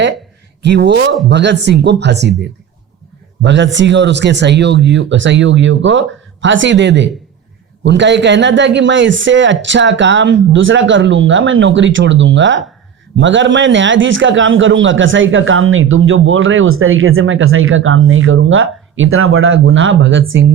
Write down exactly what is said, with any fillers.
कि वो भगत सिंह को फांसी दे दे, भगत सिंह और उसके सहयोगियों सहयोगियों को फांसी दे दे। उनका ये कहना था कि मैं इससे अच्छा काम दूसरा कर लूंगा, मैं नौकरी छोड़ दूंगा, मगर मैं न्यायाधीश का काम करूंगा, कसाई का काम नहीं। तुम जो बोल रहे हो उस तरीके से मैं कसाई का काम नहीं करूंगा। इतना बड़ा गुनाह भगत सिंह